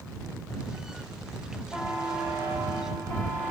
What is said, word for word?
(no speech)